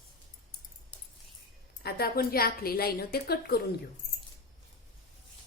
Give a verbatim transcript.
आता आपण जे आखलेलं आहे ना ते कट करून घेऊ.